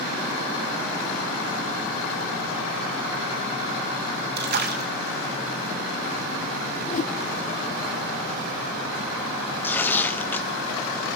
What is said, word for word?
(no speech)